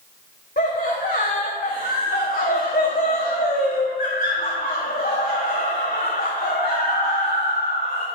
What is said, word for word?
(no speech)